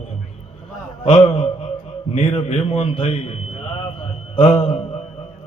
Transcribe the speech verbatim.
નીર બેમોન થઈ